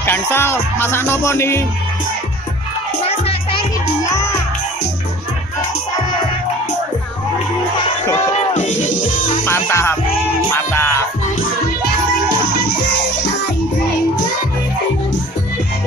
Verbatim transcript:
Gangsal, masak nopo nih? Masak tadi dia. Mantap, mantap.